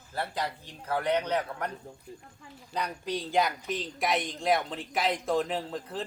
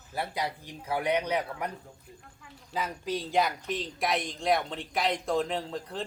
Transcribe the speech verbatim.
หลังจากกินข้าวแล้งแล้วก็มันนั่งปิ้งย่างปิ้งไก่อีกแล้วมื้อนี้ไก่ตัวนึงมื้อคืน